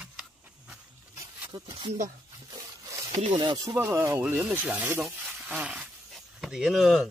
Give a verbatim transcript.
그것도 푼다. 그리고 내가 수박은 원래 열매식 안 하거든. 아. 근데 얘는